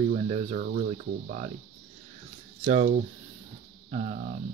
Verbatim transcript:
Three windows are a really cool body. So um,